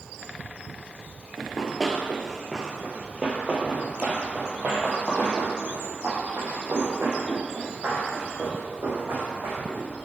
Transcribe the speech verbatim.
(no speech)